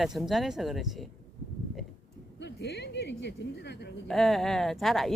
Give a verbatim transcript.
점잖해서 그렇지. 그 대형견이 진짜 점잖하더라고요. 예, 예, 잘 알.